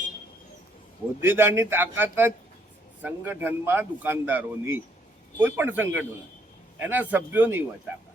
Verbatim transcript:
હોદ્દેદારની તાકાત જ સંગઠનમાં દુકાનદારોની કોઈ પણ સંગઠન એના સભ્યોની હોય તાકાત.